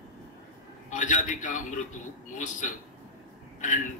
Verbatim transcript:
आज़ादी का अमृत महोत्सव and